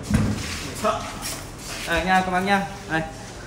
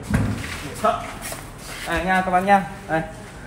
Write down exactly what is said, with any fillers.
À nha các bác nha. Đây.